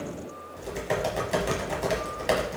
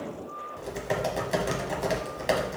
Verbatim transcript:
(no speech)